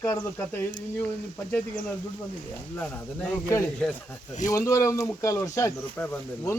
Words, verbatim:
ಸರ್ಕಾರದ ಕತೆ ನೀವು ಪಂಚಾಯತಿಗೆ ಏನಾದ್ರು ದುಡ್ಡು ಬಂದಿದೆಯಾ? ಇಲ್ಲ, ಅದನ್ನೇ ಕೇಳಿ. ಈ ಒಂದೂವರೆ ಒಂದು ಮುಕ್ಕಾಲು ವರ್ಷ ಆಯ್ತು ರೂಪಾಯಿ ಬಂದಿಲ್ಲ.